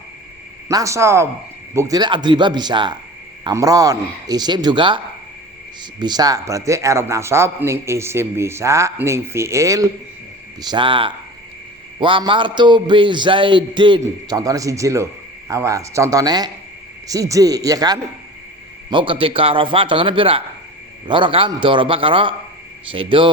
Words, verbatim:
nasab. Buktinya adriba bisa, amron, isim juga bisa. Berarti i'rab nasab ning isim bisa, ning fi'il bisa. Wa martu bi Zaidin, contohnya siji lho. Awas, contohnya siji, ya kan? Mau ketika rafa contohnya pira? Loro kan, doroba karo Zaidun.